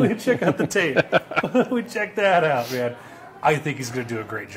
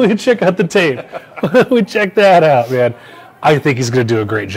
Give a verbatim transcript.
We check out the tape. We check that out, man. I think he's going to do a great job.